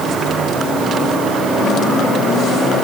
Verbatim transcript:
(no speech)